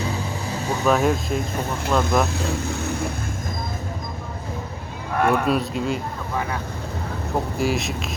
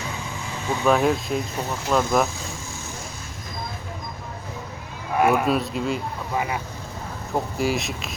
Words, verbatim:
Burada her şey sokaklarda. Gördüğünüz gibi çok değişik